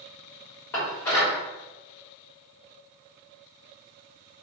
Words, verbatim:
(no speech)